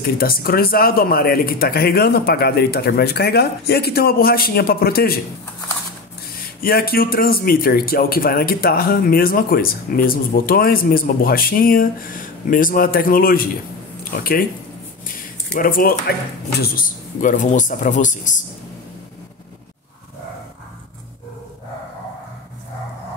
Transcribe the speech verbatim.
que ele tá sincronizado, o amarelo que tá carregando, apagado ele tá terminando de carregar, e aqui tem uma borrachinha para proteger. E aqui o transmitter, que é o que vai na guitarra, mesma coisa, mesmos botões, mesma borrachinha, mesma tecnologia, ok? Agora eu vou, ai, Jesus, agora eu vou mostrar para vocês.